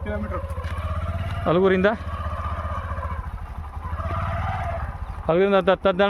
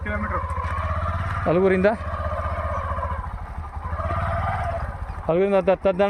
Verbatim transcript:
kilometre ಹಲಗೂರಿಂದ ಹಲಗೂರಿಂದ ಹತ್ತು ಹದಿನಾರು